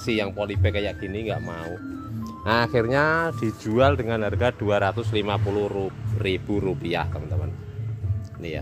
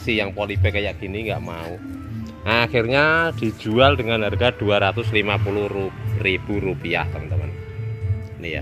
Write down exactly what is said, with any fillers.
Si yang polybag kayak gini nggak mau. Nah, akhirnya dijual dengan harga dua ratus lima puluh ribu rupiah teman-teman. Ini ya.